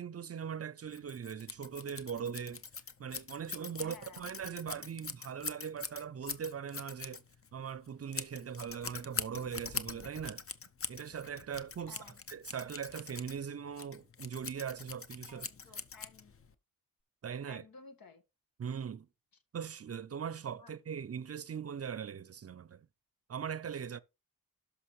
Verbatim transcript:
কিন্তু সিনেমাটা অ্যাকচুয়ালি তৈরি হয়েছে ছোটদের বড়দের, মানে অনেক সময় বড়দের হয় না যে বারবি ভালো লাগে বাট তারা বলতে পারে না যে আমার পুতুল নিয়ে খেলতে ভালো লাগে, অনেকটা বড় হয়ে গেছে বলে, তাই না? এটার সাথে একটা খুব সাটল একটা ফেমিনিজমও জড়িয়ে আছে সবকিছুর সাথে, তাই না? একদমই তাই। হুম। তো স- তোমার সব থেকে ইন্টারেস্টিং কোন জায়গাটা লেগেছে সিনেমাটা? আমার একটা লেগেছে।